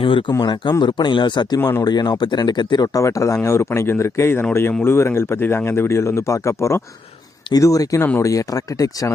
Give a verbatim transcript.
அனைவருக்கும் வணக்கம். விற்பனையில் சத்தியமானுடைய நாற்பத்தி ரெண்டு கத்தி ரொட்டாவேட்டர் தாங்க விற்பனைக்கு வந்திருக்கு. இதனுடைய முழு விவரங்கள் பற்றி தாங்க இந்த வீடியோவில் வந்து பார்க்க போகிறோம். இது வரைக்கும் நம்மளுடைய டிராக்டர்டெக் சேனல்